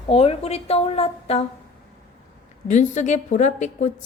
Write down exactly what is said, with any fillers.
얼굴이 떠올랐다. 눈 속에 보랏빛 꽃이